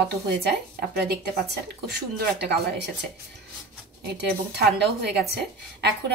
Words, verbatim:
মতো হয়ে যায়। আপনারা দেখতে পাচ্ছেন খুব সুন্দর একটা কালার এসেছে এটা এবং ঠান্ডাও হয়ে গেছে। এখন